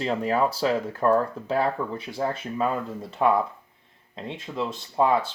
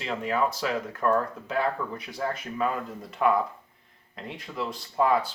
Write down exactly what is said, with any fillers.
on the outside of the car, the backer, which is actually mounted in the top, and each of those slots